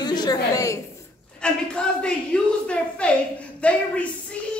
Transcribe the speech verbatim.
Use your faith. And because they use their faith, they receive